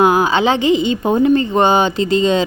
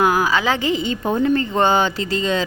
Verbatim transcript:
అలాగే ఈ పౌర్ణమి తిథి